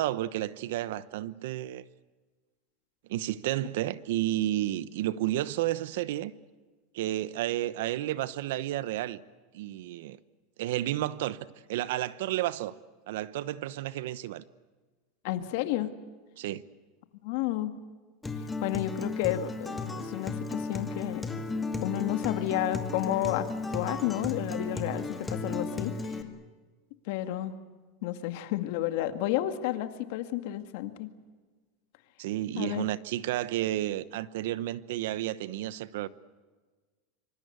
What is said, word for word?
porque la chica es bastante insistente y, y lo curioso de esa serie, que a, e- a él le pasó en la vida real y es el mismo actor. El- al actor le pasó, al actor del personaje principal. ¿Ah, en serio? Sí. Ah. Bueno, yo creo que es una situación que uno no sabría cómo actuar, ¿no? En la vida real si te pasa algo así. Pero no sé, la verdad. Voy a buscarla, sí parece interesante. Sí, A y es ver. una chica que anteriormente ya había tenido ese problema